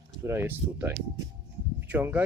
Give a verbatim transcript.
która jest tutaj. Wciągaj.